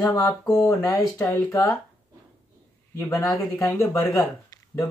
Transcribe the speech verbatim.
हम आपको नए स्टाइल का ये बना के दिखाएंगे बर्गर।